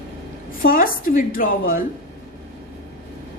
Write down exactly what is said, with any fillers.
First withdrawal